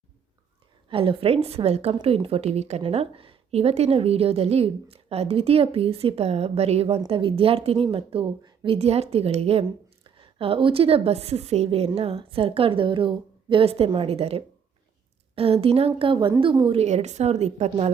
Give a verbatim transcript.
Hello friends, welcome to info T V Kannada. ಇವತ್ತಿನ ವಿಡಿಯೋದಲ್ಲಿ ದ್ವಿತೀಯ ಪಿ ಯು ಸಿ ಪ ಬರೆಯುವಂಥ ವಿದ್ಯಾರ್ಥಿನಿ ಮತ್ತು ವಿದ್ಯಾರ್ಥಿಗಳಿಗೆ ಉಚಿತ ಬಸ್ ಸೇವೆಯನ್ನು ಸರ್ಕಾರದವರು ವ್ಯವಸ್ಥೆ ಮಾಡಿದ್ದಾರೆ. ದಿನಾಂಕ ಒಂದು ಮೂರು ಎರಡು ಸಾವಿರದ ಇಪ್ಪತ್ತ್ನಾಲ್ಕು